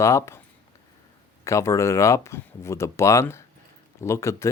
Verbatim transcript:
up, cover it up with a bun. Look at this.